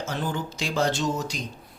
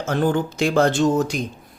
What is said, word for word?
અનુરૂપ તે બાજુઓથી